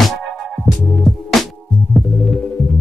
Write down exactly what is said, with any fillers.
(no speech)